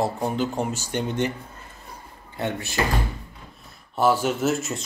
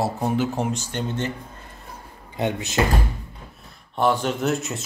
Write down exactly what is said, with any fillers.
Balkonda kombi sistemi de her bir şey hazırdır.